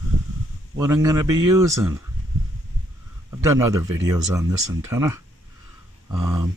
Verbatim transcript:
what I'm going to be using. I've done other videos on this antenna. Um,